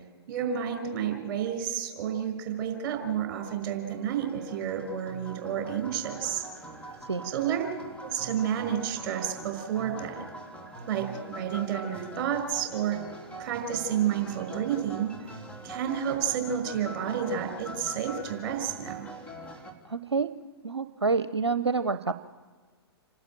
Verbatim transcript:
Your mind might race, or you could wake up more often during the night if you're worried or anxious. Sì. So learn ways to manage stress before bed, like writing down your thoughts or practicing mindful breathing, can help signal to your body that it's safe to rest now. Okay. Well, great. You know, I'm going to work on